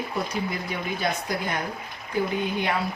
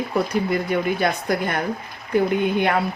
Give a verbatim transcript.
कोथिंबीर जेवढी जास्त घ्याल तेवढी ही आम